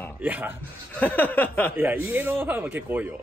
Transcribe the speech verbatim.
いやいやイエローファンは結構多いよ。